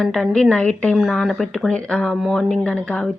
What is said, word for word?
అంటండి night time నానబెట్టుకుని morning కనుక